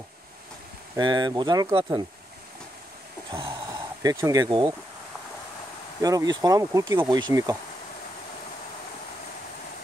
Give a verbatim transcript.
에, 모자랄 것 같은 자, 백천계곡. 여러분 이 소나무 굵기가 보이십니까?